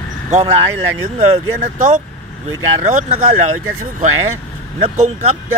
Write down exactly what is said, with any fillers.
Còn lại là những người kia nó tốt, vì cà rốt nó có lợi cho sức khỏe, nó cung cấp cho